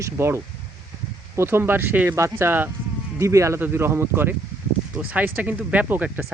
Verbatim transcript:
বড়, প্রথমবার সে বাচ্চা দিবে আল্লাহ যদি রহমত করে। তো সাইজটা কিন্তু ব্যাপক একটা